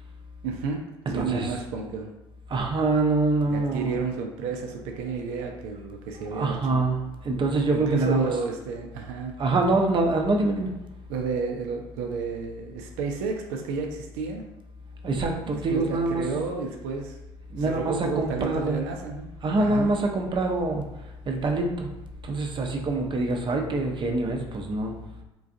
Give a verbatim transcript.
Ujú. Entonces, nada más como que ajá, no, no. adquirieron su empresa, su pequeña idea que lo que se había ajá. hecho. Entonces yo incluso creo que nada más. Este, ajá. Ajá, no, no, no, dime, dime. Lo de, lo, lo de SpaceX, pues que ya existía. Exacto, digo, nada más. Creó, después nada más ha comprado. De la NASA. Ajá, nada más ha comprado el talento. Entonces, así como que digas, ay, qué genio es, pues no.